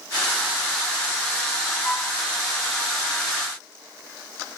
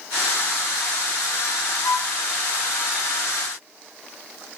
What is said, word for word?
(no speech)